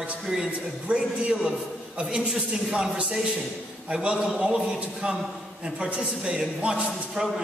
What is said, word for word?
experience a great deal of, of interesting conversation. I welcome all of you to come and participate and watch this program.